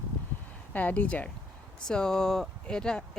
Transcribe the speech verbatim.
Desire. So এটা